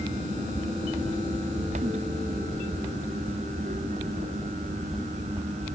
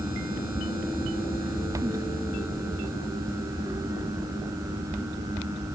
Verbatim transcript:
(no speech)